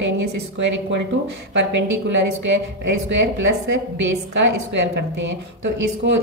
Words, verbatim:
टेनियस square equal to perpendicular square square plus base का square करते हैं। तो इसको